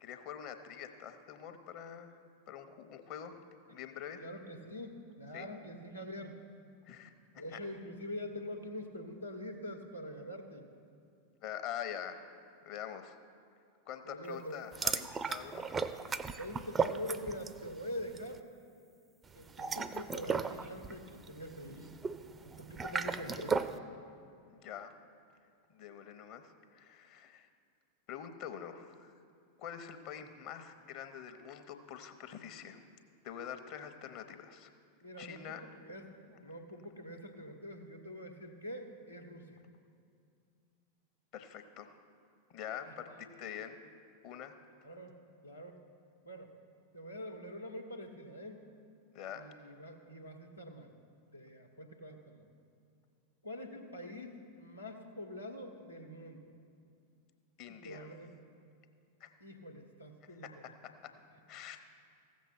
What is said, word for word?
¿Querías jugar una trivia? ¿Estás de humor para, para un, ju- un juego bien breve? Claro que sí, ¿Sí? claro que sí, Javier. De hecho, inclusive ya tengo aquí mis preguntas listas para ganarte. Ah, ah, ya. Veamos. ¿Cuántas Bueno, preguntas? ¿A veinte cada uno? veinte cada uno, mira, te voy a dejar veinte para que tengas chance de que tengas el, un poquito menos de tiempo. Ya. Démosle nomás. Pregunta uno. ¿Cuál es el país más grande del mundo por superficie? Te voy a dar tres alternativas. Mira, China. es, no ocupo que me des alternativas, yo te voy a decir que es Rusia. Perfecto. Ya, partiste bien. Una. Claro, claro. Bueno, te voy a devolver una muy parecida, ¿eh? Ya. Y, va- y vas a estar mal. Te apuesto que vas a estar mal. ¿Cuál es el país más poblado del mundo? Y te India. voy a... Híjole, estás muy lejos.